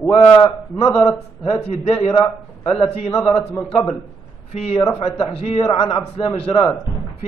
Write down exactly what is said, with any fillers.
ونظرت هذه الدائرة التي نظرت من قبل في رفع التحجير عن عبد السلام الجراد في